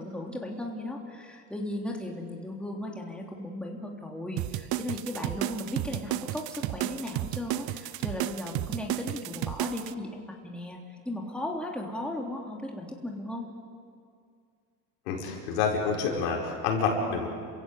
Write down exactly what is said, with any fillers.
thưởng cho bản thân vậy đó. Tuy nhiên á thì mình nhìn vô gương á, chàng này nó cũng bụng bỉm hơn rồi, chứ nói với bạn luôn, mình biết cái này nó không có tốt sức khỏe thế nào hết trơn á, cho nên là bây giờ mình cũng đang tính cái chuyện bỏ đi cái gì ăn vặt này nè, nhưng mà khó quá trời khó luôn á, không biết là bạn giúp mình được không? Ừm, thực ra thì câu chuyện mà ăn vặt để